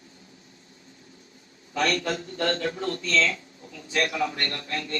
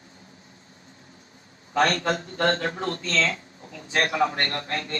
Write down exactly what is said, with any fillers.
कहीं गलती गड़बड़ होती है तो चेक करना पड़ेगा, कहीं कहीं